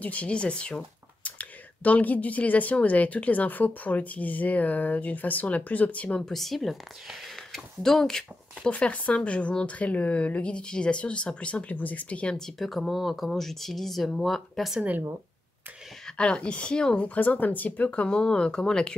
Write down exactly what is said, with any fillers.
d'utilisation. Dans le guide d'utilisation, vous avez toutes les infos pour l'utiliser euh, d'une façon la plus optimum possible. Donc, pour faire simple, je vais vous montrer le, le guide d'utilisation. Ce sera plus simple et vous expliquer un petit peu comment, comment j'utilise moi personnellement. Alors ici, on vous présente un petit peu comment, comment la